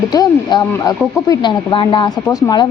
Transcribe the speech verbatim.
வந்துட்டு கோகோபீட் எனக்கு வேண்டாம், சப்போஸ் மழை